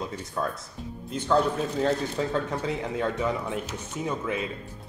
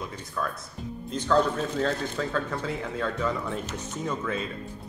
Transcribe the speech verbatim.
Look at these cards. These cards are printed from the United States Playing Card Company, and they are done on a casino grade